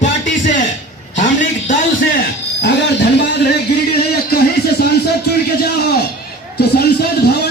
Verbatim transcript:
party से, हमने दल से अगर धनबाद रहे, गिरिडीह रहे या कहीं से सांसद चुन के जाओ तो संसद भवन